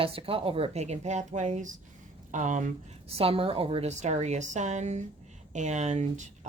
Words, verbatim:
Jessica over at Pagan Pathways, um, Summer over at Astaria Sun, and